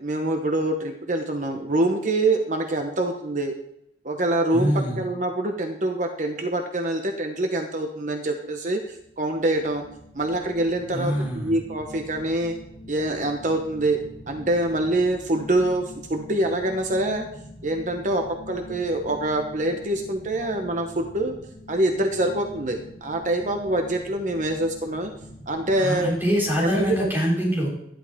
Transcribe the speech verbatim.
మేము ఇప్పుడు ట్రిప్‌కెళ్తున్నాం. రూమ్‌కి మనకి ఎంతవుతుంది? ఒకేళ రూమ్ హ్మ్. పట్టుకెళ్ళినప్పుడు టెంటు ప టెంట్లు పట్టుకొనెళ్తే టెంట్‌లకి ఎంతవుతుందని చెప్పేసి కౌంటెయటం. మళ్ళీ అక్కడికెళ్ళిన తర్వాత టీ, ఆ! కాఫీ కానీ ఎ ఎంతవుతుంది? అంటే మళ్ళీ ఫుడ్డు, ఫుడ్ ఎలాగైనా సరే ఏంటంటే ఒక్కొక్కళ్ళకి ఒక ప్లేట్ తీసుకుంటే మనం ఫుడ్డు అది ఇద్దరికి సరిపోతుంది. ఆ టైప్ ఆఫ్ బడ్జెట్‌లో మేమేసేసుకున్నాం. అంటే ఆ! అంటే సాధారణంగా ఏమైందంటే క్యాంపింగ్‌లో